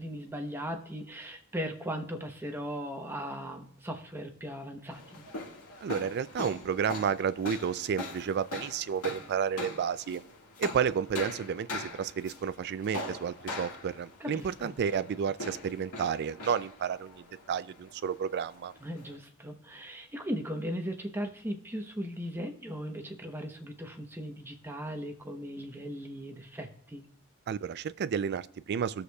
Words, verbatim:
sbagliati per quanto passerò a software più avanzati. Allora, in realtà un programma gratuito o semplice va benissimo per imparare le basi e poi le competenze ovviamente si trasferiscono facilmente su altri software. Capisco, L'importante è abituarsi a sperimentare, non imparare ogni dettaglio di un solo programma. è giusto. E quindi conviene esercitarsi più sul disegno o invece trovare subito funzioni digitali come livelli ed effetti? Allora, cerca di allenarti prima sul